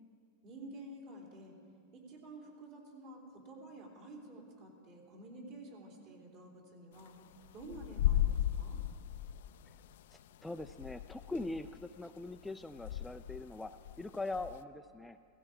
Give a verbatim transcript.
人間以外で一番複雑な言葉や合図を使ってコミュニケーションをしている動物にはどんな例がありますか？そうですね。特に複雑なコミュニケーションが知られているのはイルカやオウムですね。